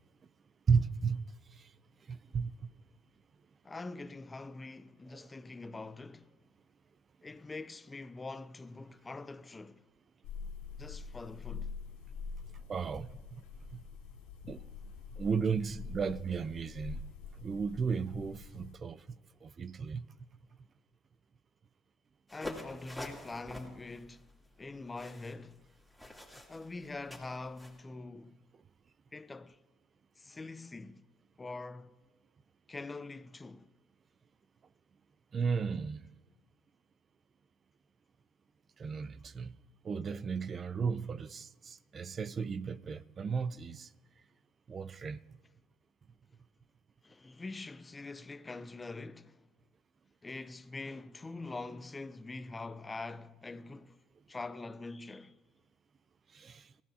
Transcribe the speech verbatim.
I'm getting hungry just thinking about it. It makes me want to book another trip just for the food. Wow, wouldn't that be amazing? We would do a whole food tour of, of Italy. I'm already planning it in my head. Uh, we had have to hit up Sicily for cannoli too. Hmm, cannoli too. Oh, definitely, and Rome for the s- s- espresso e pepe. My mouth is watering. We should seriously consider it. It's been too long since we have had a good travel adventure.